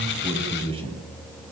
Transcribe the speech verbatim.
for the position.